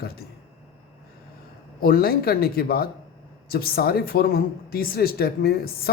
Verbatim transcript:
कर दिए। ऑनलाइन करने के बाद जब सारे फॉर्म हम तीसरे स्टेप में सब